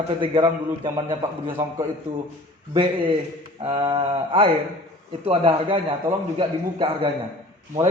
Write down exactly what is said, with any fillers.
P T Garam dulu zamannya Pak Budi Sasongko itu B E uh, air, itu ada harganya, tolong juga dibuka harganya. Mulai